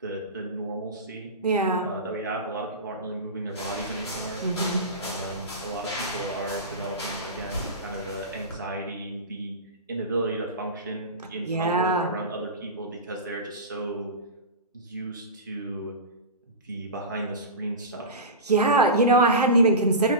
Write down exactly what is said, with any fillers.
the the normalcy, Yeah. uh, that we have. A lot of people aren't really moving their bodies anymore. Mhm. Um, a lot of people are developing, again, kind of the anxiety, the inability to function in public Yeah. around other people because they're just so used to the behind the screen stuff. Yeah, you know, I hadn't even considered